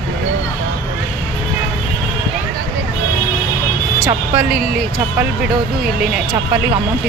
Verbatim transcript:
ಚಪ್ಪಲಿ ಇಲ್ಲಿ ಚಪ್ಪಲಿ ಬಿಡೋದು ಇಲ್ಲಿನೇ. ಚಪ್ಪಲಿಗೆ ಅಮೌಂಟ್